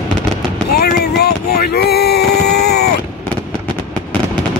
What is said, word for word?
Pyro Rottweiler!